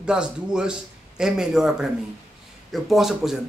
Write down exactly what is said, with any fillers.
das duas é melhor para mim. Eu posso aposentar